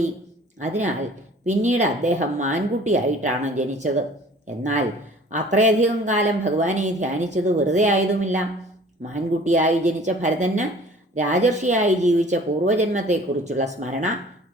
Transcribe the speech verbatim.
അതിനാൽ പിന്നീട് അദ്ദേഹം മാൻകുട്ടിയായിട്ടാണ് ജനിച്ചത്. എന്നാൽ അത്രയധികം കാലം ഭഗവാനെ ധ്യാനിച്ചത് വെറുതെ ആയതുമില്ല. മാൻകുട്ടിയായി ജനിച്ച ഭരതന് രാജർഷിയായി ജീവിച്ച പൂർവ്വജന്മത്തെക്കുറിച്ചുള്ള സ്മരണ